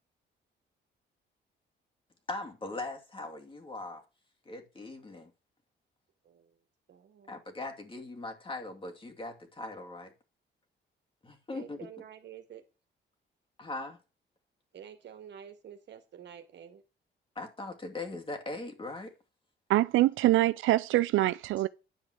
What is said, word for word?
I'm blessed. How are you all? Good evening. I forgot to give you my title, but you got the title right. Ain't your night, is it? Huh? It ain't your night, it's Miss Hester night, ain't it? I thought today is the eighth, right? I think tonight's Hester's night to leave.